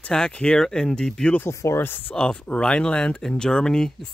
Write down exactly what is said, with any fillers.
Tag here in the beautiful forests of Rhineland in Germany.